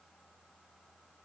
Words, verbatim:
(no speech)